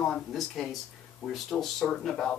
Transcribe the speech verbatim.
On. In this case, we're still certain about